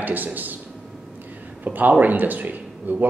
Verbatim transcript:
practices. For power industry, we work